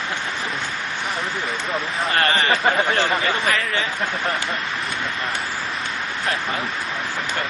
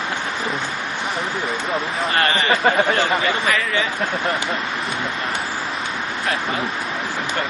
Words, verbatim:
哎，别都拍人。太烦了。